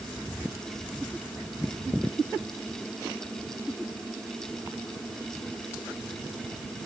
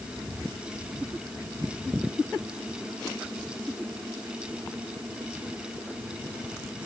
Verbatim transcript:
(no speech)